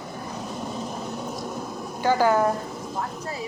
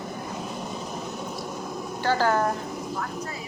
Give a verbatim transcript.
Tata.